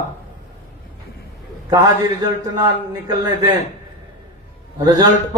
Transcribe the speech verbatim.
कहा जी रिजल्ट ना निकलने दें, रिजल्ट